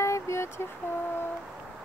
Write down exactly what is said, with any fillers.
Hi, beautiful.